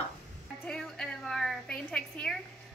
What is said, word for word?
Two of our Vantex here.